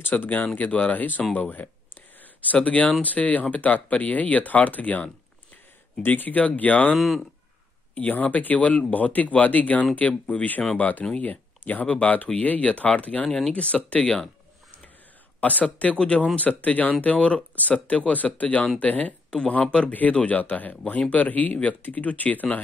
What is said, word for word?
सद्ज्ञान के द्वारा ही संभव है। सद्ज्ञान से यहाँ पे तात्पर्य है यथार्थ ज्ञान। देखिएगा, ज्ञान यहाँ पे केवल भौतिकवादी ज्ञान के विषय में बात नहीं हुई है, यहाँ पे बात हुई है यथार्थ ज्ञान यानी कि सत्य ज्ञान। असत्य को जब हम सत्य जानते हैं और सत्य को असत्य जानते हैं तो वहां पर भेद हो जाता है, वहीं पर ही व्यक्ति की जो चेतना है